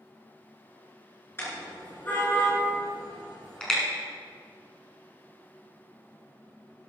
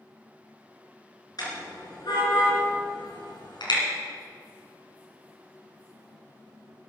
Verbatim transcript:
(no speech)